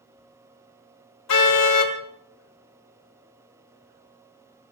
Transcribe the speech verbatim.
(no speech)